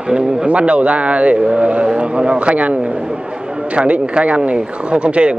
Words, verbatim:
Bắt đầu ra để khách ăn, khẳng định khách ăn thì không không chê được.